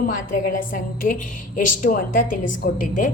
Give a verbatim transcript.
ಮಾತ್ರೆಗಳ ಸಂಖ್ಯೆ ಎಷ್ಟು ಅಂತ ತಿಳಿಸ್ಕೊಟ್ಟಿದ್ದೆ.